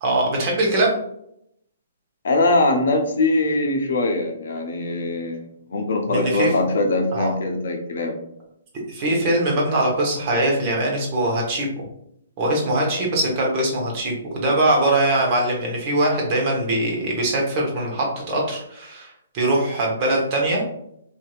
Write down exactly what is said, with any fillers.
آه، بتحب الكلاب؟ انا عن نفسي شويه يعني، ممكن اتفرج لأن في شويه على شويه افلام آه كده زي الكلاب. في فيلم مبني على قصة حقيقية في اليابان اسمه هاتشيكو. هو اسمه هاتشي بس الكلب اسمه هاتشيكو. ده بقى عبارة إيه يا معلم؟ إن في واحد دايما بي... بيسافر من محطة قطر، بيروح بلد تانية.